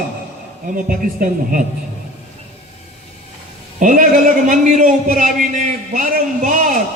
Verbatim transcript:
આમાં પાકિસ્તાનનો હાથ છે. અલગ અલગ મંદિરો ઉપર આવીને વારંવાર